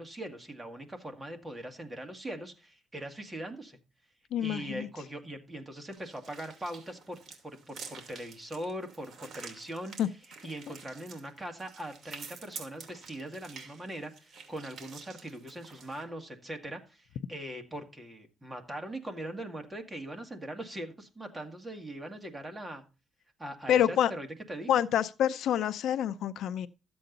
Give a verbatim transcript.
los cielos y la única forma de poder ascender a los cielos era suicidándose. Y, eh, cogió, y, y entonces empezó a pagar pautas por, por, por, por televisor, por, por televisión, y encontraron en una casa a treinta personas vestidas de la misma manera, con algunos artilugios en sus manos, etcétera, eh, porque mataron y comieron del muerto de que iban a ascender a los cielos matándose y iban a llegar a la a, a Pero ese asteroide que te digo. ¿Cuántas personas eran, Juan Camilo?